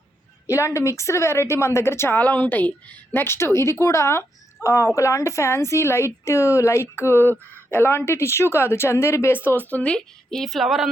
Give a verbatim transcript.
ఇలాంటి mixed variety మన దగ్గర చాలా ఉంటాయి. నెక్స్ట్ ఇది కూడా ఒకలాంటి ఫ్యాన్సీ లైట్ లైక్ ఎలాంటి టిష్యూ కాదు, చందేరి బేస్తో వస్తుంది. ఈ ఫ్లవర్